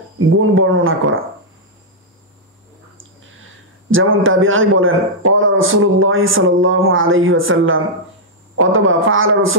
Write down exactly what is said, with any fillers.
গুণ বর্ণনা করা। যেমন তাবিঈ বলেন ক্বালা রাসূলুল্লাহ সাল্লাল্লাহু আলাইহি ওয়াসাল্লাম, অথবা ফাআলা